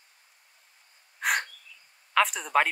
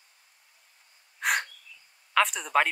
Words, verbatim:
After the body